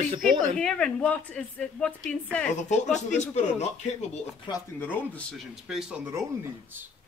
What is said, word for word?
These people him. hearing what is it, what's been said. Well, the voters of this borough are not capable of crafting their own decisions based on their own needs.